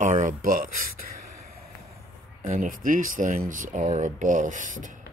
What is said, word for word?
are a bust. And if these things are a bust,